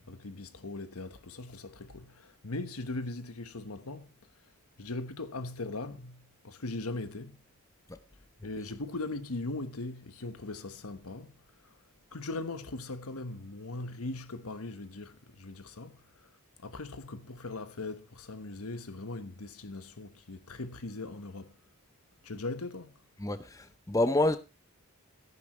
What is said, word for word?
avec les bistrots, les théâtres, tout ça, je trouve ça très cool. Mais si je devais visiter quelque chose maintenant, je dirais plutôt Amsterdam, parce que j'y ai jamais été. Ouais. Et j'ai beaucoup d'amis qui y ont été et qui ont trouvé ça sympa. Culturellement, je trouve ça quand même moins riche que Paris, je vais dire, je vais dire ça. Après, je trouve que pour faire la fête, pour s'amuser, c'est vraiment une destination qui est très prisée en Europe. Tu as déjà été, toi? Ouais. Bah moi,